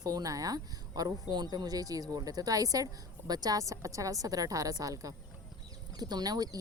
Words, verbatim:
Phone आया और वो फ़ोन पे मुझे ये चीज़ बोल रहे थे। तो आई सेड बच्चा अच्छा खासा सत्रह अठारह साल का कि तुमने वो